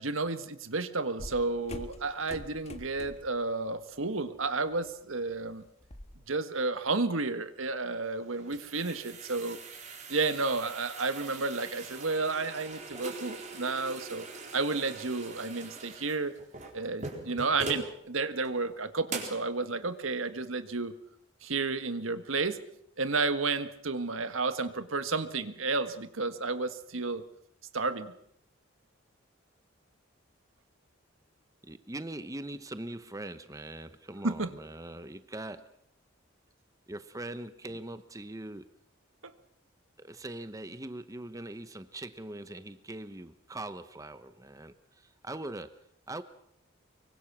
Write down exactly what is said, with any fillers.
you know, it's it's vegetable, so I, I didn't get uh, full. I, I was um, just uh, hungrier uh, when we finished it. So yeah, no, I, I remember like I said, well, I, I need to go to now, so I will let you. I mean, stay here. Uh, you know, I mean, there there were a couple, so I was like, okay, I just let you here in your place, and I went to my house and prepared something else because I was still starving. You you need you need some new friends, man. Come on, man. You got your friend came up to you saying that he was, you were gonna eat some chicken wings, and he gave you cauliflower, man. I would have I